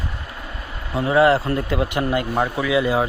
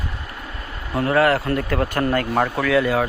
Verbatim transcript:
বন্ধুরা এখন দেখতে পাচ্ছেন নাইক মার্কোলিয়া লেয়ার